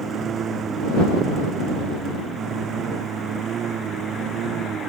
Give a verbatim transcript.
(no speech)